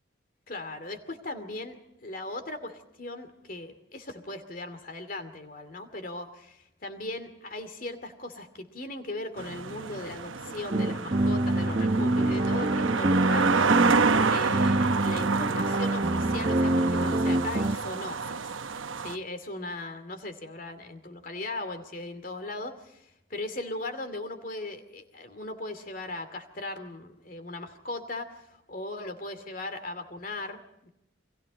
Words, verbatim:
Claro, después también la otra cuestión que eso se puede estudiar más adelante igual, ¿no? Pero también hay ciertas cosas que tienen que ver con el mundo de la adopción de las mascotas, de los refugios y de todo, que no eh, la información oficial, o sea, por ejemplo, o sea, acá hay zoonoses, ¿sí? Es una, no sé si habrá en tu localidad o en, si en todos lados, pero es el lugar donde uno puede, uno puede llevar a castrar eh, una mascota o lo puede llevar a vacunar